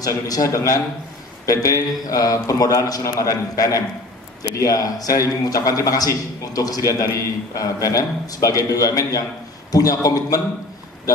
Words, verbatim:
Indonesia dengan P T uh, Permodalan Nasional Madani, P N M. Jadi ya saya ingin mengucapkan terima kasih untuk kesediaan dari uh, P N M sebagai B U M N yang punya komitmen